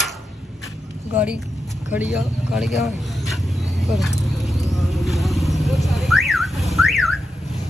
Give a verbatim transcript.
गाड़ी खड़ी है, गाड़ी क्या है?